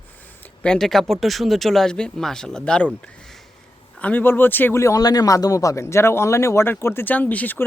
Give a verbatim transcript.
প্যান্টের কাপড়টা সুন্দর চলে আসবে, মাশাআল্লাহ দারুণ। আমি বলবো হচ্ছে এগুলি অনলাইনের মাধ্যমেও পাবেন। যারা অনলাইনে অর্ডার করতে চান, বিশেষ করে